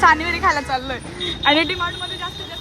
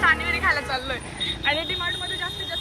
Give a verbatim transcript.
सानवी खायला चाललोय आणि डी मार्ट मध्ये जास्तीत जास्त